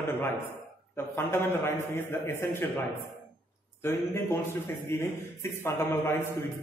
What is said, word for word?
rights. The fundamental rights means the essential rights. The Indian Constitution is giving six fundamental rights to its